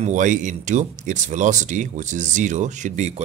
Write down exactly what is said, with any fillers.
y into its velocity, which is zero, should be equal